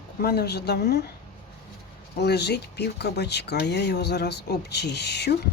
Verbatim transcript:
У мене вже давно лежить пів кабачка. Я його зараз обчищу.